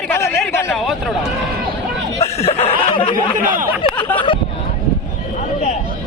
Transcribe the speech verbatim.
otro